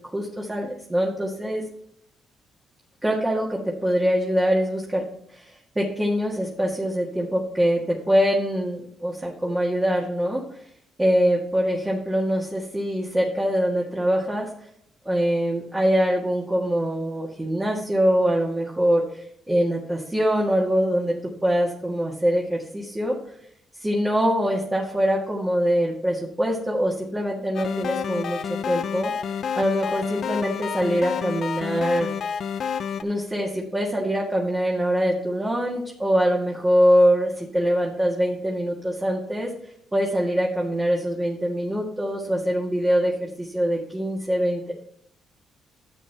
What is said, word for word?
justo sales, ¿no? Entonces, creo que algo que te podría ayudar es buscar pequeños espacios de tiempo que te pueden, o sea, como ayudar, ¿no? Eh, por ejemplo, no sé si cerca de donde trabajas, em, hay algún como gimnasio, o a lo mejor, eh, natación, o algo donde tú puedas como hacer ejercicio. Si no, o está fuera como del presupuesto, o simplemente no tienes como mucho tiempo, a lo mejor simplemente salir a caminar, no sé, si puedes salir a caminar en la hora de tu lunch, o a lo mejor si te levantas veinte minutos antes, puedes salir a caminar esos veinte minutos, o hacer un video de ejercicio de quince, veinte.